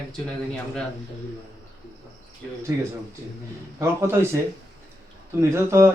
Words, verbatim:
কিছু না জানি আমরা ঠিক আছে। এখন কথা হয়েছে তুমি নিজে তো